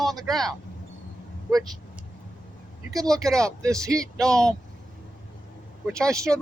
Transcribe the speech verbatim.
on the ground, which you can look it up. This heat dome, which I stood